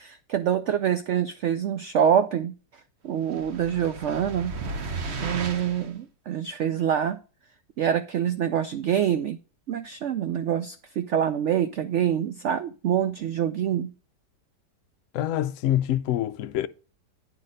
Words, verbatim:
Que da outra vez que a gente fez no shopping, o da Giovanna, eh, a gente fez lá, e era aqueles negócio de game. Como é que chama? O negócio que fica lá no meio, que é game, sabe? Um monte de joguinho. Ah, sim, tipo, flipper.